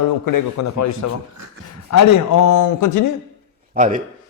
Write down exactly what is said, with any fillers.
Mon collègue qu'on a parlé juste avant. Allez, on continue? Allez.